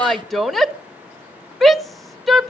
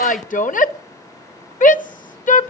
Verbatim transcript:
My donut, Mister